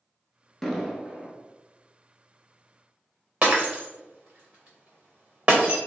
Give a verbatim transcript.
(no speech)